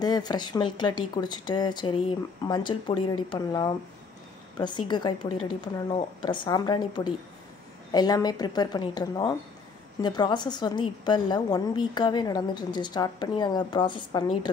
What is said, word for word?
வந்து fresh மில்கில் tea குடிச்சிட்டு சரி மஞ்சள் பொடி ரெடி பண்ணலாம், அப்புறம் சீகக்காய் பொடி ரெடி பண்ணணும், அப்புறம் சாம்பிராணி பொடி எல்லாமே ப்ரிப்பேர் பண்ணிகிட்டு இருந்தோம். இந்த ப்ராசஸ் வந்து இப்போ இல்லை, ஒன் வீக்காகவே நடந்துட்டு இருந்துச்சு. ஸ்டார்ட் பண்ணி நாங்கள் ப்ராசஸ் பண்ணிகிட்டு